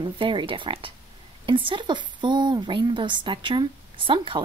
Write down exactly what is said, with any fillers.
very different. Instead of a full rainbow spectrum, some colors